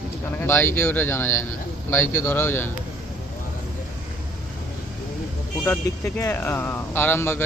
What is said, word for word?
বাইকে ওটা জানা যায় না, বাইকে ধরাও যায় না। ওটার দিক থেকে আরামবাগ